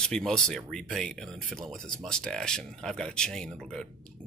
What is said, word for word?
This will be mostly a repaint and then fiddling with his mustache, and I've got a chain that'll go